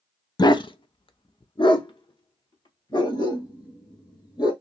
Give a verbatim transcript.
(no speech)